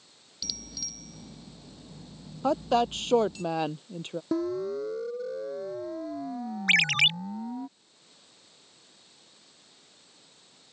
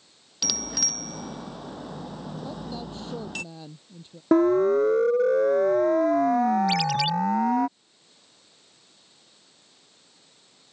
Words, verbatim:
Cut that short, man. Inter-